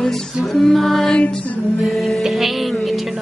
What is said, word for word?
Dang, you turned